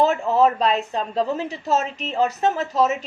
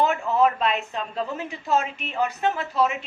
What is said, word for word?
or by some government authority or some authority